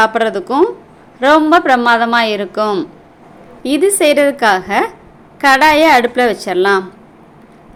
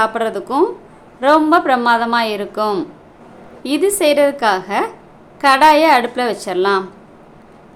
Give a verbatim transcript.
சாப்பிட்றதுக்கும் ரொம்ப பிரமாதமாக இருக்கும். இது செய்கிறதுக்காக கடாயை அடுப்பில் வச்சிடலாம்.